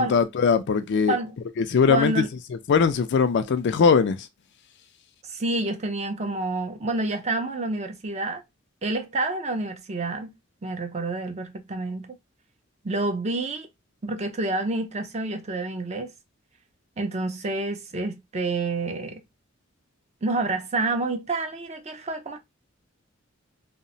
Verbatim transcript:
a tu edad, porque, Cuan- porque seguramente Cuando, si se fueron, se fueron bastante jóvenes. sí, ellos tenían como, bueno, ya estábamos en la universidad. Él estaba en la universidad, me recuerdo de él perfectamente. Lo vi porque estudiaba administración, yo estudiaba inglés. Entonces, este, nos abrazamos y tal, mire, ¿qué fue? ¿Cómo